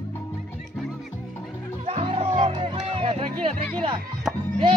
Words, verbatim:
Ya, tranquila, tranquila.